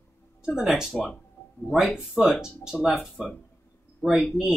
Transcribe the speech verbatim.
To the next one. Right foot to left foot. Right knee